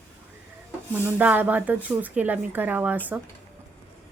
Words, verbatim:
म्हणून डाळ भातच चूज केला मी करावा असं.